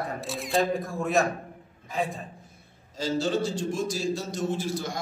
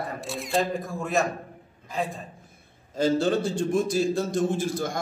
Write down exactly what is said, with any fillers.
قيب كهوريان محيتها دولة جيبوتي دنت وجرت